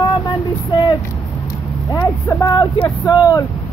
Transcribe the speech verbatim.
Come and be saved. It's about your soul.